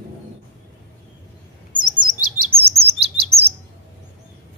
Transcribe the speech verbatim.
(no speech)